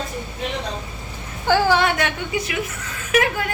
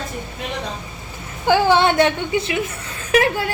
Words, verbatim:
ওই মা দেখো কি সুন্দর করে